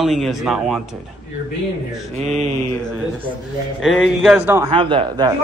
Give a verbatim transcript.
is you're, not wanted. You're being here. Jesus. Hey, you guys don't have that that